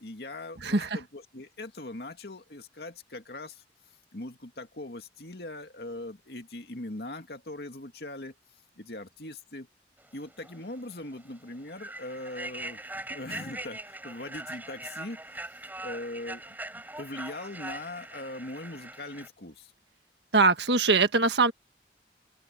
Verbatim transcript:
И я просто после этого начал искать как раз музыку такого стиля, э, эти имена, которые звучали, эти артисты. И вот таким образом, вот, например, э, так, водитель такси э, повлиял на э, мой музыкальный вкус. Так, слушай, это на самом